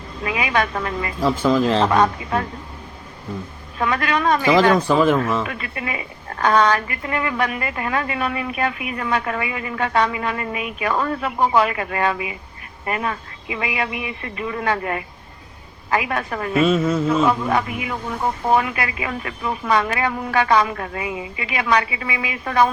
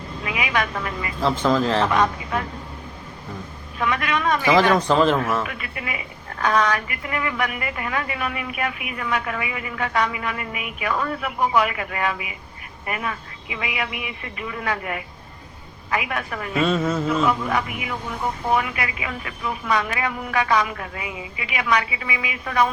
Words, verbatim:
नहीं आई बात समझ में? अब समझ में आया। अब आपके पास समझ रहे हो ना? समझ रहा हूँ समझ रहा हूँ। हाँ तो जितने हाँ जितने भी बंदे थे ना जिन्होंने इनके यहाँ फीस जमा करवाई और जिनका काम इन्होंने नहीं किया, उन सबको कॉल कर रहे हैं अभी, है ना, कि भाई अभी इससे जुड़ ना जाए। आई बात समझ में? तो अब अब ये लोग उनको फोन करके उनसे प्रूफ मांग रहे हैं, अब उनका काम कर रहे हैं क्योंकि अब मार्केट में इमेज तो डाउन